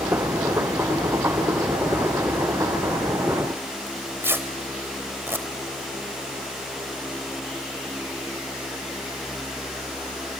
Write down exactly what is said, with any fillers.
(no speech)